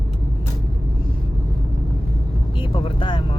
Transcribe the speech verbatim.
І повертаємо